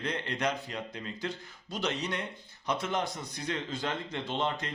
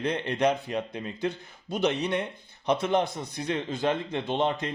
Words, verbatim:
eder fiyat demektir. Bu da yine hatırlarsınız size özellikle dolar T L